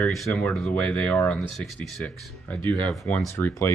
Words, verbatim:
very similar to the way they are on the sixty-six. I do have ones to replace